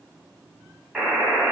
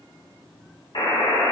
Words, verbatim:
(no speech)